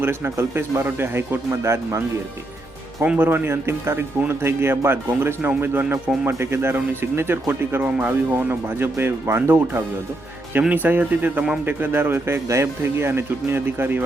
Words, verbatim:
કોંગ્રેસના કલ્પેશ બારોટે હાઈકોર્ટમાં દાદ માંગી હતી. ફોર્મ ભરવાની અંતિમ તારીખ પૂર્ણ થઈ ગયા બાદ કોંગ્રેસના ઉમેદવારના ફોર્મમાં ટેકેદારોની સિગ્નેચર ખોટી કરવામાં આવી હોવાનો ભાજપે વાંધો ઉઠાવ્યો હતો. જેમની સહી હતી તે તમામ ટેકેદારો એકાએક ગાયબ થઈ ગયા અને ચૂંટણી અધિકારી